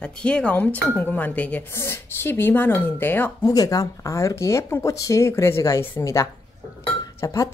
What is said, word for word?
자, 뒤에가 엄청 궁금한데 이게 십이만 원인데요. 무게감, 아, 이렇게 예쁜 꽃이 그려지가 있습니다. 자, 바탕